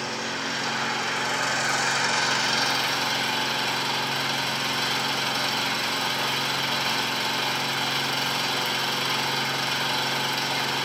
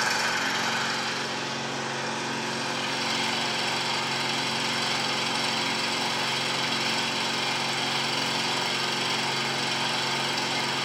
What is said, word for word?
(no speech)